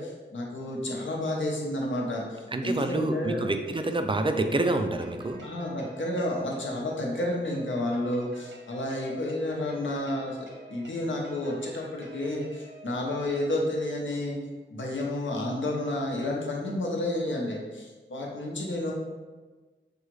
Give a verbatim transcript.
నాకు చాలా బాధేసిందనమాట. అంటే వాళ్ళు ఎందుకంటే మీకు వ్యక్తిగతంగా బాగా దగ్గరగా ఉంటారా మీకు? ఆ! దగ్గరగా వాళ్ళు చాలా దగ్గరండి ఇంకా వాళ్ళు. అలా అయిపోయారన్న ఇది నాకు వచ్చేటప్పటికి నాలో ఏదో తెలియని భయము, ఆందోళన ఇలాంటివన్నీ మొదలయ్యాయండి. వాటి నుంచి నేను